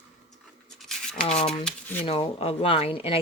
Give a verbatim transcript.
um, you know, a line. And I